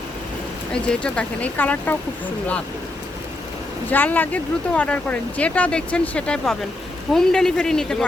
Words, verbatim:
এই যে এটা দেখেন, এই কালারটাও খুব সুন্দর। যার লাগে দ্রুত অর্ডার করেন, যেটা দেখছেন সেটাই পাবেন। হোম ডেলিভারি নিতে পারেন।